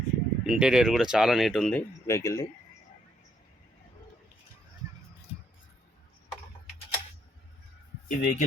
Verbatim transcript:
Interior కూడా చాలా neat ఉంది వెహికల్ది. ఈ వెహికల్